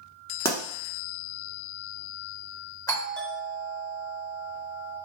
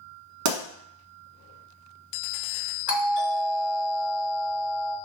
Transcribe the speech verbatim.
(no speech)